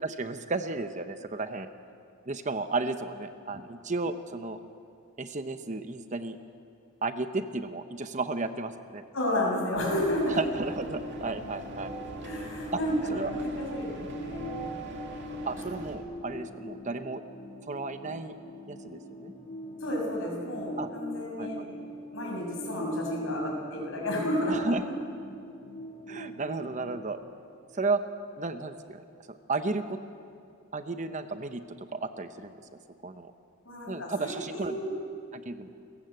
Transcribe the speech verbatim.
確かに難しいですよね、そこら辺。で、しかもあれですもんね、あの、一応その、エスエヌエス、インスタに上げてっていうのも、一応スマホでやってますもんね。そうなんですよ。あ、なるほど。はいはいはい。あ、なんかそれは難しい。あ、それはもう、あれですか、もう誰もフォロワーいないやつですよね。そうですそうです。もあ、う完全はいはい。に毎日空の写真が上がっていくだけなので。なるほどなるほど。それは、ななんですけど、その上げるこ上げるなんかメリットとかあったりするんですか？そこの。まあ、なんうん、かただ写真撮る水だけでも。